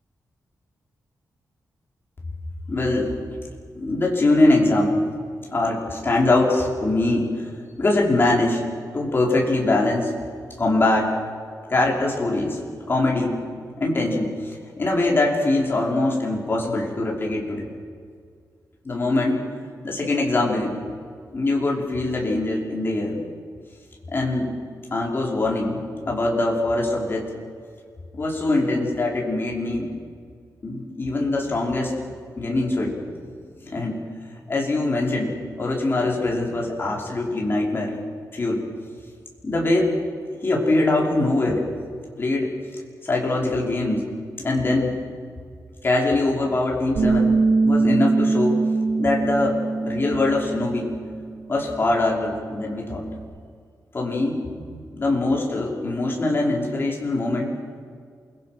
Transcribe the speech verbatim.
Well, the Turin exam arc stands out to me because it managed to perfectly balance combat, character stories, comedy, and tension in a way that feels almost impossible to replicate today. The moment the second exam began, you could feel the danger in the air, and Ango's warning about the forest of death was so intense that it made me even the strongest genin sweat. And as you mentioned, Orochimaru's presence was absolutely nightmare fuel. The way he appeared out of nowhere, played psychological games, and then casually overpowered Team seven was enough to show that the real world of Shinobi was far darker than we thought. For me, the most uh, emotional and inspirational moment